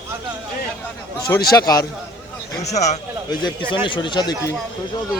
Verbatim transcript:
সরিষা কার? ওই যে পিছনে সরিষা দেখি।